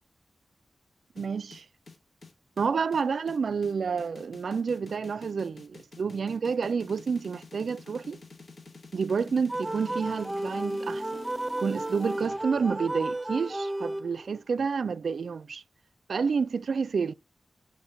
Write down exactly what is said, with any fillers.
ماشي. ما هو بقى بعدها لمّا ال الmanager بتاعي لاحظ الأسلوب يعني وكده، جه قال لي: "بُصّي أنتِ محتاجة تروحي department يكون فيها الclient أحسن، يكون أسلوب الcustomer ما بيضايقكيش، فبالحيث كده ما تضايقيهمش." فقال لي: "أنتِ تروحي sales."